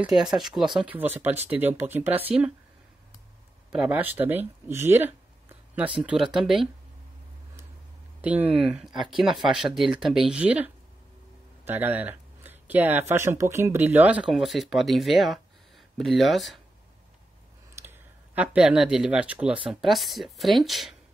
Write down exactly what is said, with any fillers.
Tem essa articulação que você pode estender um pouquinho para cima, para baixo também, gira. Na cintura também. Tem aqui na faixa dele também gira, tá, galera? Que é a faixa um pouquinho brilhosa, como vocês podem ver, ó, brilhosa. A perna dele vai articulação para frente,